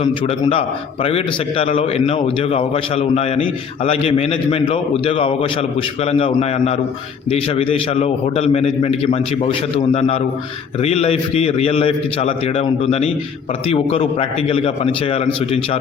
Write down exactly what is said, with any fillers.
చూడకుండా ప్రైవేటు సెక్టార్లలో ఎన్నో ఉద్యోగ అవకాశాలు ఉన్నాయని, అలాగే మేనేజ్మెంట్లో ఉద్యోగ అవకాశాలు పుష్కలంగా ఉన్నాయన్నారు. దేశ విదేశాల్లో హోటల్ మేనేజ్మెంట్కి మంచి భవిష్యత్తు ఉందన్నారు. రియల్ లైఫ్కి రియల్ లైఫ్కి చాలా తేడా ఉంటుందని, ప్రతి ఒక్కరూ ప్రాక్టికల్గా పనిచేయాలని సూచించారు.